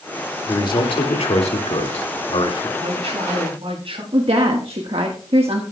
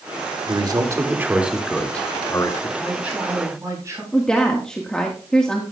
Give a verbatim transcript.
The results of the trophy cook are a cl- My child, my child. Oh, Dad, she cried, here's Uncle.